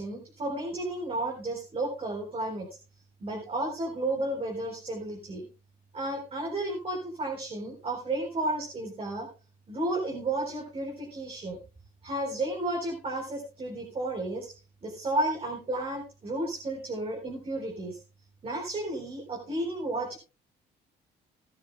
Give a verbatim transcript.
for maintaining not just local climates but also global weather stability. And another important function of rainforest is the role in water purification. As rainwater passes through the forest, the soil and plant roots filter impurities. Naturally, a cleaning water